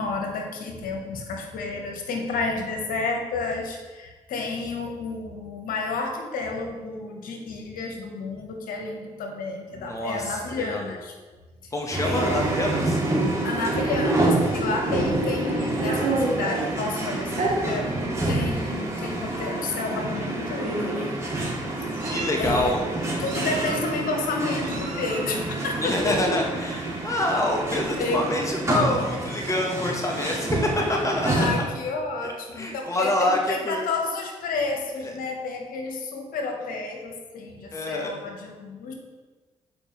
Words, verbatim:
uma hora daqui, tem algumas cachoeiras, tem praias desertas, tem o maior arquipélago de ilhas do mundo, que é lindo também, que dá Nossa, é Anavilhanas. Como chama? Anavilhanas? Anavilhanas, e lá tem, tem essa cidade próxima do céu, tem, tem o céu muito que legal. Tudo depende também do orçamento do Pedro. Ah, o Pedro ultimamente eu tô ligando pro orçamento. Ah, que ótimo. Então, Bora lá, tem para todos os preços, né? Tem aqueles super hotéis assim, de selva, é. de